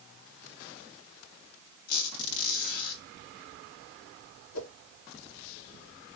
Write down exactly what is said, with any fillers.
(no speech)